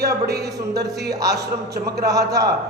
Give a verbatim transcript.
बड़ी ही सुंदर सी आश्रम चमक रहा था।